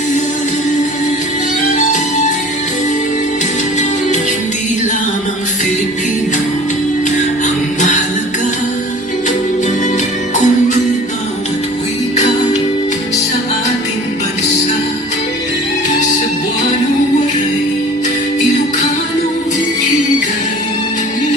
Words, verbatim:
Hindi lamang Filipino ang mahalaga, kundi bawat wika sa ating bansa. Cebuano, Waray, Ilocano, Hingay.